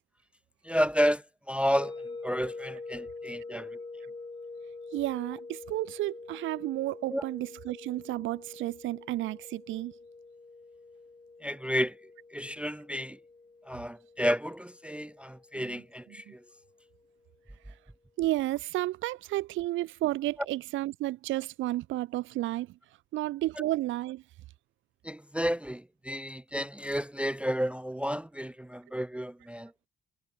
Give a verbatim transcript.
Yeah, that small encouragement can change everything. Yeah, schools should have more open discussions about stress and anxiety. Agreed. It shouldn't be uh, taboo to say I'm feeling anxious. Yes, sometimes I think we forget exams are just one part of life, not the whole life. Exactly. The ten years later, no one will remember your math.